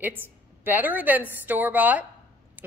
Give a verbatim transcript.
It's better than store-bought.